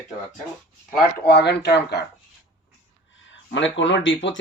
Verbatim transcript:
দেখতে পাচ্ছেন flat wagon tram card, মানে কোনো ডিপো